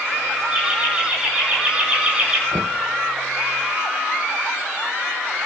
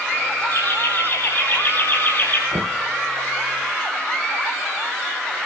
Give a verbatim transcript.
(no speech)